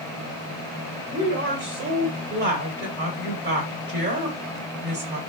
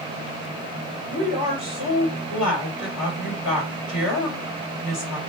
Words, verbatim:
We are so glad to have you back, dear. Miss